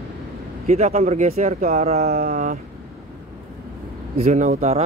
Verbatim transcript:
Kita akan bergeser ke arah zona utara.